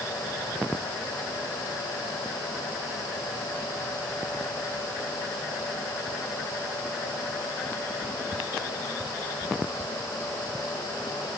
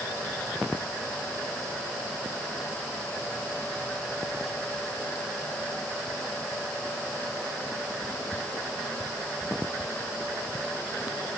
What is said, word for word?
(no speech)